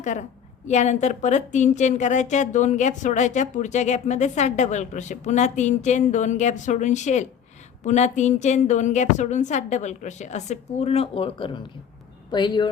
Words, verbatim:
करा. यानंतर परत तीन चेन करायच्या, दोन गॅप सोडायच्या, पुढच्या गॅपमध्ये सात डबल क्रोशे, पुन्हा तीन चेन दोन गॅप सोडून शेल, पुन्हा तीन चेन दोन गॅप सोडून सात डबल क्रोशे, असे पूर्ण ओळ करून घेऊ. पहिली ओळ